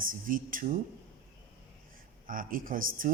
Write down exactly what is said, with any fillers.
v two uh, equals to